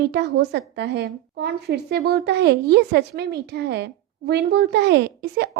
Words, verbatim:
मीठा हो सकता है। कॉर्न फिर से बोलता है, ये सच में मीठा है। विन बोलता है, इसे